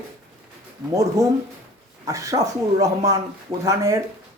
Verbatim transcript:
মরহুম আশরাফুর রহমান প্রধানের